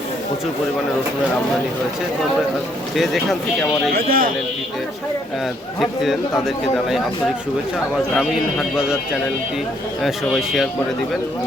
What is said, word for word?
প্রচুর পরিমাণে রসুনের আমদানি হয়েছে। তো যে যেখান থেকে আমার এই চ্যানেলটিতে দেখতেন তাদেরকে জানাই আন্তরিক শুভেচ্ছা। আমার গ্রামীণ হাটবাজার চ্যানেলটি সবাই শেয়ার করে দিবেন।